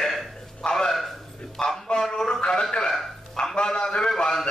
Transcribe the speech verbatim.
அவர் அம்பாளோடு கலக்கல, அம்பாளாகவே வாழ்ந்தார்.